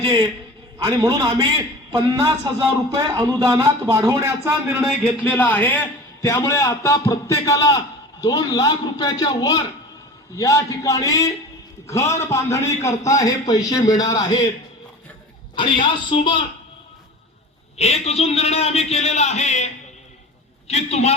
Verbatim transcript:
आणि म्हणून आम्ही पन्नास हजार रुपये अनुदानात वाढवण्याचा निर्णय घेतलेला आहे। त्यामुळे आता प्रत्येकाला दोन लाख रुपयाच्या वर या ठिकाणी घर बांधणी करता हे पैसे मिळणार आहेत। आणि यासोबत एक अजून निर्णय आम्ही केलेला आहे की तुम्हाला